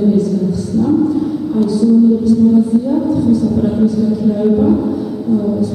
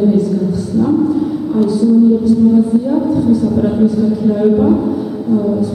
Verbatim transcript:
ეს გახსნა. აი სუვენირების მაღაზია, ხმის აპარატების განხილავება